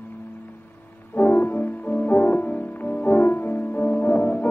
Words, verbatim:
(no speech)